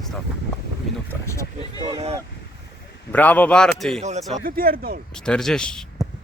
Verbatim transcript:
Minuta jeszcze. Brawo Barty! Co? Wypierdol! czterdzieści.